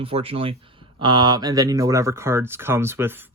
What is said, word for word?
unfortunately. Um, and then, you know, whatever cards comes with